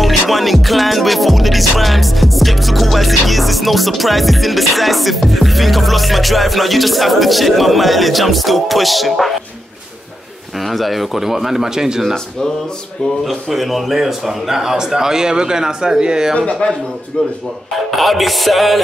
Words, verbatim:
only one inclined with all of these rhymes. Skeptical as it is, it's no surprise, it's indecisive. Think I've lost my drive, now you just have to check my mileage, I'm still pushing. How's that you recording? What man am I changing in that? Just putting on layers, fam. That outside. Oh yeah, we're going outside. Yeah, yeah. I'm... I be silent.